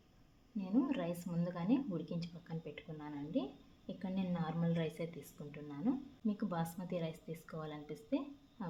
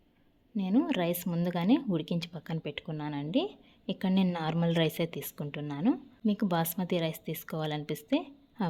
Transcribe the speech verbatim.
నేను రైస్ ముందుగానే ఉడికించి పక్కన పెట్టుకున్నానండి. ఇక్కడ నేను నార్మల్ రైసే తీసుకుంటున్నాను. మీకు బాస్మతి రైస్ తీసుకోవాలనిపిస్తే ఆ